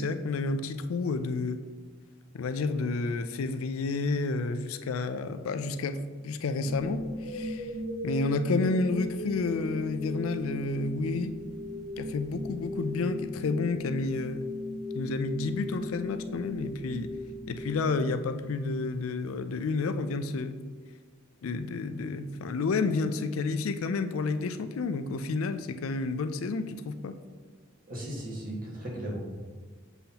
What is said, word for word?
C'est vrai qu'on a eu un petit trou de, on va dire, de février euh, jusqu'à bah, jusqu'à jusqu'à récemment. Mais on a quand même une recrue euh, hivernale, euh, Guiri, qui a fait beaucoup beaucoup de bien, qui est très bon, qui a mis, euh, qui nous a mis dix buts en treize matchs quand même. Et puis, et puis là, il n'y a pas plus de, de, de une heure, on vient de se. De, de, de, enfin, l'O M vient de se qualifier quand même pour la Ligue des Champions. Donc au final, c'est quand même une bonne saison, tu trouves pas? Ah, si, si, si, très clairement.